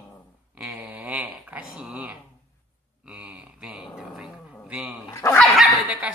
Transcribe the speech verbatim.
É, caixinha. É, vem, então, vem, vem. Sai da caixinha.